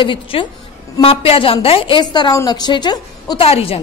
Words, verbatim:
विच मापिया जाता है, इस तरह नक्शे च उतारी जाती है।